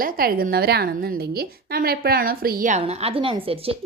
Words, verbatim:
കഴുകുന്നവരാണെന്നുണ്ടെങ്കിൽ നമ്മൾ എപ്പോഴാണോ ഫ്രീ ആവുന്നത് അതിനനുസരിച്ച്